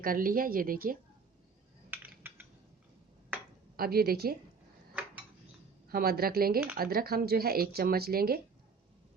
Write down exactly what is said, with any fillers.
कर ली है, ये देखिए। अब ये देखिए हम अदरक लेंगे। अदरक हम जो है एक चम्मच लेंगे